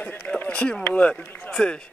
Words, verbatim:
Que moleque,